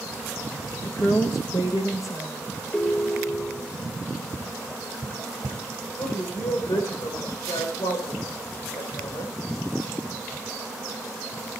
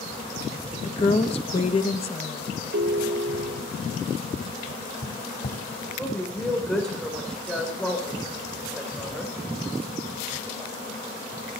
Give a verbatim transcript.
The girls waited in silence. It would be real good to go when you guys welcome, said Miller.